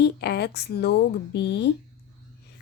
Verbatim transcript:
x log b